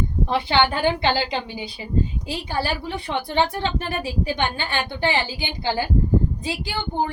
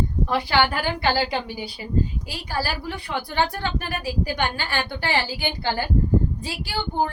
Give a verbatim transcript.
অসাধারণ colour combination. এই কালারগুলো সচরাচর আপনারা দেখতে পান না, এতটা এলিগেন্ট কালার, যে কেউ পরলে